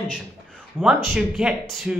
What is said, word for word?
Once you get to